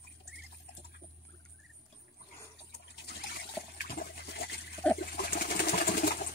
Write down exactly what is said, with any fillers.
(no speech)